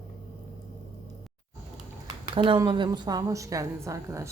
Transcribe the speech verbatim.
Kanalıma ve mutfağıma hoş geldiniz arkadaşlar.